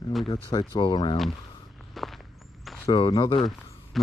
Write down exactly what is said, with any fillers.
And we got sites all around. So another